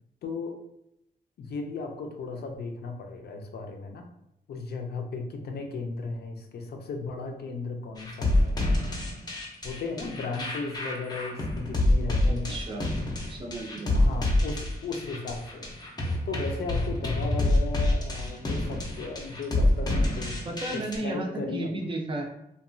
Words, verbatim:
तो ये भी आपको थोड़ा सा देखना पड़ेगा इस बारे में ना, उस जगह पे कितने केंद्र हैं, इसके सबसे बड़ा केंद्र कौन सा है। होते हैं ना ब्रांचेस वगैरह इसकी कितनी रहती हैं। अच्छा, समझ गया। हाँ, उस उस हिसाब से तो वैसे आपको दवा वगैरह अ, ये सब जो डॉक्टर ने पता है, मैंने यहाँ प्रिस्क्राइब तक करी ये है। भी देखा है